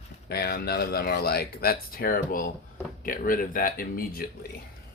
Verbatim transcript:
And none of them are like, that's terrible, get rid of that immediately.